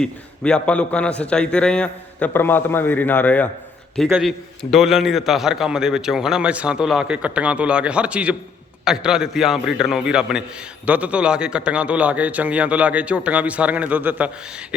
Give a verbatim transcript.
ਵੀ ਆਪਾਂ ਲੋਕਾਂ ਨਾਲ ਸੱਚਾਈ 'ਤੇ ਰਹੇ ਹਾਂ ਅਤੇ ਪ੍ਰਮਾਤਮਾ ਮੇਰੇ ਨਾਲ ਰਹੇ ਆ। ਠੀਕ ਹੈ ਜੀ, ਡੋਲਣ ਨਹੀਂ ਦਿੱਤਾ ਹਰ ਕੰਮ ਦੇ ਵਿੱਚੋਂ ਹੈ ਨਾ, ਮੈਸਾਂ ਤੋਂ ਲਾ ਕੇ ਕੱਟੀਆਂ ਤੋਂ ਲਾ ਕੇ ਹਰ ਚੀਜ਼ ਐਕਸਟਰਾ ਦਿੱਤੀ ਆਮ ਬਰੀਡਰ ਨੂੰ ਵੀ ਰੱਬ ਨੇ, ਦੁੱਧ ਤੋਂ ਲਾ ਕੇ ਕੱਟੀਆਂ ਤੋਂ ਲਾ ਕੇ ਚੰਗੀਆਂ ਤੋਂ ਲਾ ਕੇ ਝੋਟੀਆਂ ਵੀ ਸਾਰੀਆਂ ਨੇ ਦੁੱਧ ਦਿੱਤਾ।